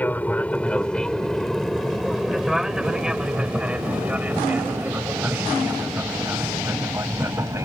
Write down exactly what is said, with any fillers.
Para untuk closing. Suara sebenarnya melibatkan